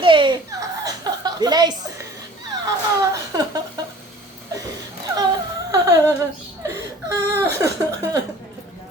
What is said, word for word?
Eh, bilis!